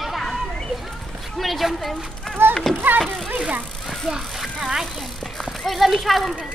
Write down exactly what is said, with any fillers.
I'm gonna jump in. Look, you try to do it. Yeah, I like it. Wait, let me try one first.